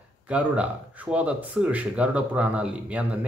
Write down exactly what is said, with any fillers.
గరుడ షోద త్సుషి గరుడ పురాణాల్లి మీ అందరినీ